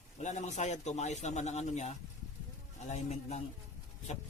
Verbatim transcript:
Wala namang sayad to, maayos naman ang ano niya, alignment ng shaft